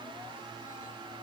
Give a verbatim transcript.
(no speech)